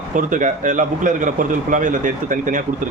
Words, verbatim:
பொறுத்துக்க எல்லா புக்கில் இருக்கிற பொருட்கள் ஃபுல்லாகவே இதில் எடுத்து தனித்தனியாக கொடுத்துருக்கு.